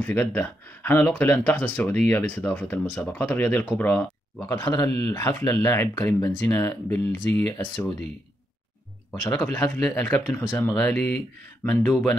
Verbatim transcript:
في جدة. حان الوقت الآن تحظى السعودية باستضافة المسابقات الرياضية الكبرى، وقد حضر الحفل اللاعب كريم بنزينة بالزي السعودي، وشارك في الحفل الكابتن حسام غالي مندوبا